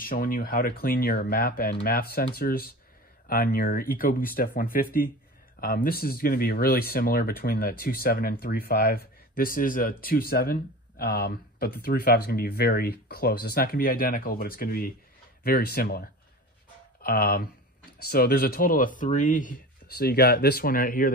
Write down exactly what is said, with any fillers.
showing you how to clean your map and M A F sensors on your EcoBoost F one fifty. Um, this is going to be really similar between the two point seven and three point five. This is a two point seven, um, but the three point five is going to be very close. It's not going to be identical, but it's going to be very similar. Um, so there's a total of three. So you got this one right here.